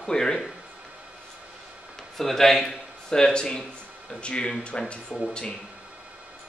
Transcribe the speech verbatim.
Query for the date thirteenth of June twenty fourteen.